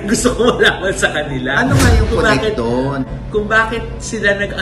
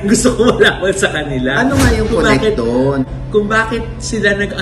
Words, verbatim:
Gusto ko malaman sa kanila. Ano nga yung connect doon? Kung bakit sila nag